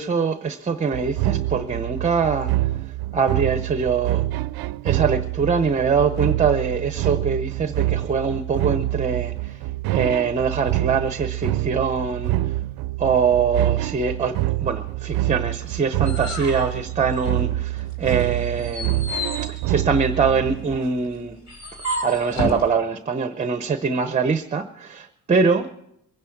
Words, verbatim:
Eso, esto que me dices, porque nunca habría hecho yo esa lectura ni me había dado cuenta de eso que dices, de que juega un poco entre eh, no dejar claro si es ficción o si, o, bueno, ficciones, si es fantasía o si está en un, eh, si está ambientado en un, ahora no me sale la palabra en español, en un setting más realista, pero